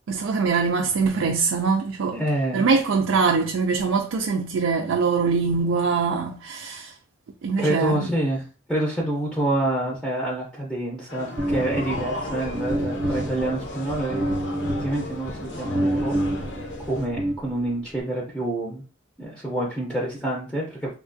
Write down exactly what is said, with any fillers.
Questa cosa mi era rimasta impressa, no? Dicevo, per Eh, me è il contrario, cioè mi piace molto sentire la loro lingua, Credo invece sì, credo sia dovuto a- sai, alla cadenza, che è diversa eh, da- tra italiano e spagnolo, e effettivamente noi sentiamo loro come con un incedere più, eh, se vuoi, più interessante, perché